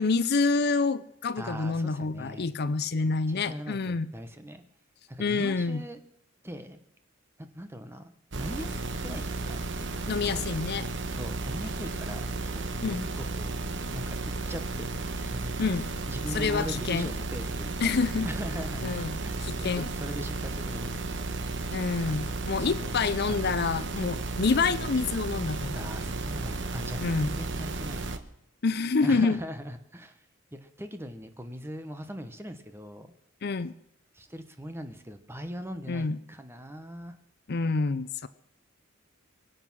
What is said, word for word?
水をガブガブああ、そうっすよ飲んだ方がいいかね。もしれない血がね。う流れてダん。メですよね。なんかう日本酒ん。って、な、なんだろうな、飲みやすくないですか？飲みやすいね。そう、飲みやすいから、う結構こう、なんかいっちゃって、ん。うん。自そ分れのは危険。うアレルギーん。度増えてるみたいな。危険。そそれで知ったってことです。うん。もう一杯飲んだら、もうにばいの水を飲んだ方がああ、そうなんだ。あ、じゃあいい。全然足りてないかも。いや、適度にね、こう水も挟むようにしてるんですけど、うん。してるつもりなんですけど、倍は飲んでうないん。かな。うん。そう。